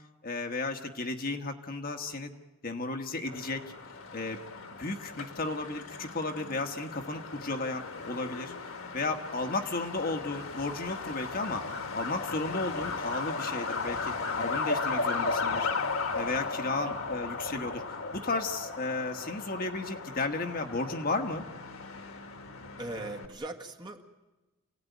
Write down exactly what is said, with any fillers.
eee, veya, işte, geleceğin hakkında seni demoralize edecek, eee, büyük miktar olabilir, küçük olabilir veya senin kafanı kurcalayan olabilir veya almak zorunda olduğun, borcun yoktur belki ama almak zorunda olduğun pahalı bir şeydir. Belki arabanı değiştirmek zorundasındır, eee, veya kiran, eee, yükseliyordur. Bu tarz, eee, seni zorlayabilecek giderlerin veya borcun var mı? Eee, güzel kısmı